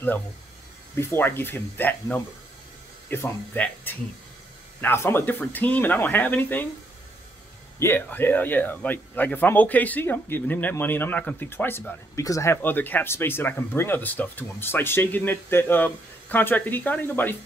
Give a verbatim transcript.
level before I give him that number if I'm that team. Now, if I'm a different team and I don't have anything, yeah, hell yeah. Like, like if I'm O K C, I'm giving him that money and I'm not going to think twice about it because I have other cap space that I can bring other stuff to him. Just like Shea getting that, that um, contract that he got, ain't nobody